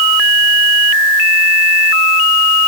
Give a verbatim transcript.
(no speech)